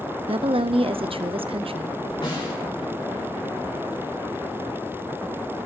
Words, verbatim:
Babylonia is a treeless country.